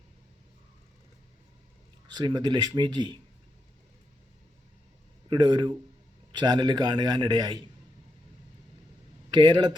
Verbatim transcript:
ശ്രീമതി ലക്ഷ്മിജി ഇവിടെ ഒരു ചാനൽ കാണുവാനിടയായി. കേരളത്തിൽ